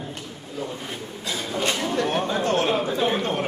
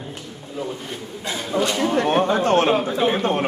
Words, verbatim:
Lo